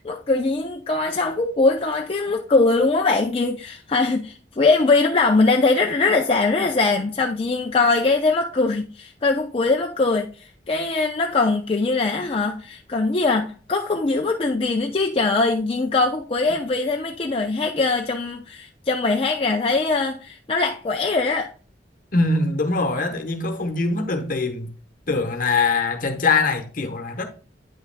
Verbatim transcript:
Mắc cười gì, coi xong phút cuối coi cái mắc cười luôn á bạn chị. Với em vê lúc đầu mình đang thấy rất rất là xàm, rất là xàm, xong chị Duyên coi cái thấy mắc cười, coi khúc cuối thấy mắc cười. Cái nó còn kiểu như là hả, còn gì à, có không giữ mất từng tiền nữa chứ, trời ơi. Duyên coi khúc cuối em vê thấy mấy cái lời hát ờ, trong trong bài hát là thấy ờ, nó lạc quẻ rồi đó. Ừ, đúng rồi á, tự nhiên có không dư mất đường tìm, tưởng là chàng trai này kiểu là rất